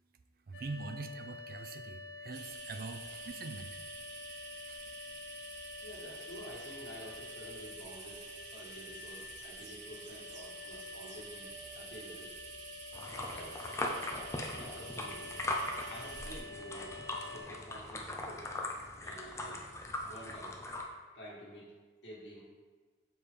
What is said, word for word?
Being honest about curiosity helps about resentment. Yeah, that's true. I think I also struggled with boundaries earlier because I believe personal thoughts must always be available. But after seeing this, I have learned to focus on growth and I burn out trying to meet every